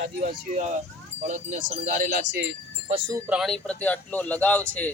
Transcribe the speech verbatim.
આદિવાસીઓ બળદને શણગારેલા છે. પશુ પ્રાણી પ્રત્યે આટલો લગાવ છે